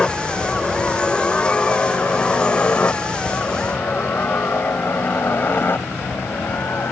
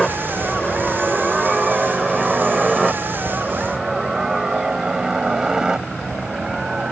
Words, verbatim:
(no speech)